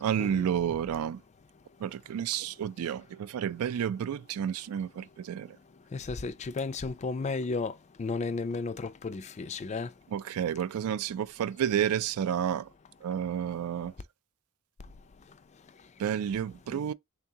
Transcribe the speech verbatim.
Allora, guarda che nessuno... Oddio, li puoi fare belli o brutti, ma nessuno li può far vedere. Questa, se ci pensi un po' meglio, non è nemmeno troppo difficile. Eh? Ok, qualcosa non si può far vedere sarà... Uh... belli o brutti...